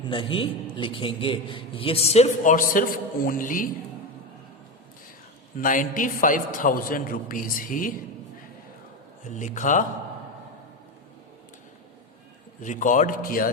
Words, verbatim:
नहीं लिखेंगे। ये सिर्फ और सिर्फ only ninety five thousand rupees ही लिखा रिकॉर्ड किया